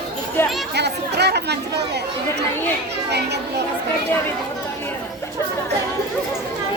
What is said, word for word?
చాలా శుక్రవారం మంచి రోజు.